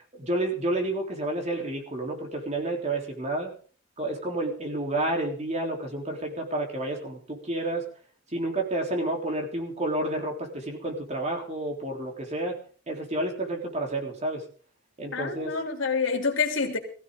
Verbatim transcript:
Yo le, yo le digo que se vale hacer el ridículo, ¿no? Porque al final nadie te va a decir nada. Es como el, el lugar, el día, la ocasión perfecta para que vayas como tú quieras. Si nunca te has animado a ponerte un color de ropa específico en tu trabajo o por lo que sea, el festival es perfecto para hacerlo, ¿sabes? Ah, Entonces, no, no sabía. ¿Y tú qué hiciste?